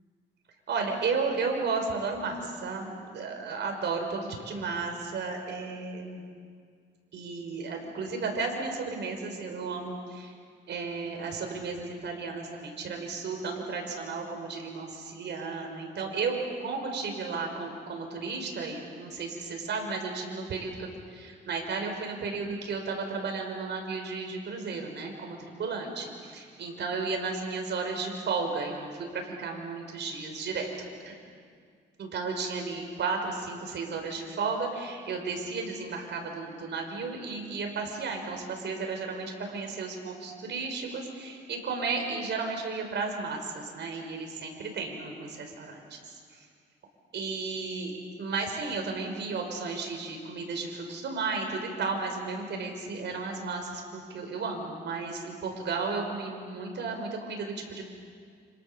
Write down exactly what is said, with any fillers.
Olha, eu eu gosto, adoro massa, a adoro todo tipo de massa, eh, e a inclusive até as minhas sobremesas eu eu amo, eh, as sobremesas italianas também, tiramisu tanto tradicional como de limão siciliano, então eu como tive lá com como turista e não sei se você sabe, mas eu tive num período que eu na Itália eu fui no período que eu estava trabalhando no navio de de cruzeiro, né, como tripulante. Então eu ia nas minhas horas de folga, eu não fui para ficar muitos dias direto. Então eu tinha ali quatro, cinco, seis horas de folga, eu descia, desembarcava do do navio e ia passear, então os passeios era geralmente para conhecer os pontos turísticos e comer e geralmente eu ia para as massas, né, e eles sempre têm no nos restaurantes. E mas sim, eu também vi opções de de comidas de frutos do mar e tudo e tal, mas o meu interesse eram as massas, porque eu eu amo, mas em Portugal eu comi muita muita comida do tipo de